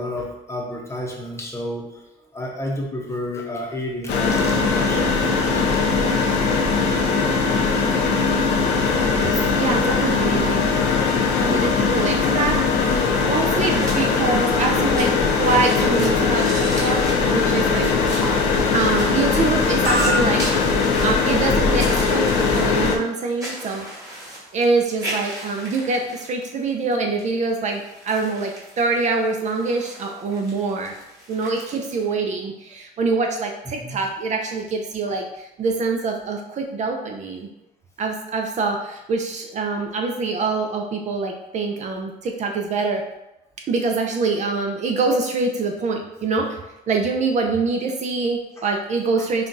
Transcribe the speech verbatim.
a lot of advertisements. So I, I do prefer uh, eating Yeah, definitely. Um, I can relate to that. Mostly because I've seen like like on TikTok, which is like um, YouTube is actually like um, it doesn't get straight to the point. You know what I'm saying? So it is just like um, you get straight to the video, and the video is like I don't know, like thirty hours longish uh, or more. You know, it keeps you waiting. When you watch like TikTok, it actually gives you like the sense of, of quick dopamine. I've, I've saw which um, obviously all of people like think um, TikTok is better because actually um, it goes straight to the point. You know, like you need what you need to see. Like it goes straight